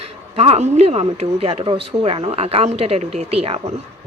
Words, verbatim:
ဘာအမှုလဲမှမတူဘူးဗျတော်တော်ဆိုးတာနော်အကားမှုတက်တဲ့လူတွေသိတာပေါ့နော်